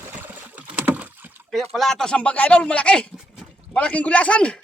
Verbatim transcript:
Kaya pala ito sa bagay daw, malaki. Malaking gulasan.